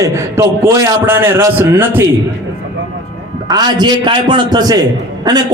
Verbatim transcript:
તો કોઈ આપણાને રસ નથી. આ જે કાંઈ પણ થશે અને